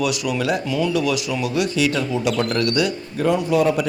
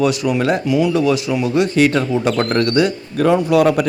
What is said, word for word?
வாஷ்ரூமில் மூன்று வாஷ்ரூமுக்கு heater பூட்டப்பட்டிருக்குது. Ground ஃப்ளோரை பற்றி